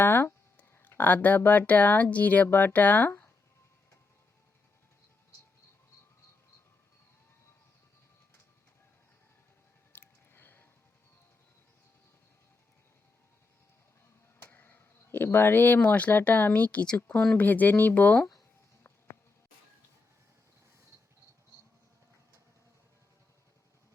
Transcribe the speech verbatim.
আদা বাটা, জিরা বাটা, এবারে মশলাটা আমি কিছুক্ষণ ভেজে নিব।